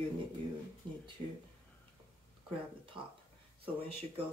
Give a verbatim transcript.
You need, you need to grab the top. So when she goes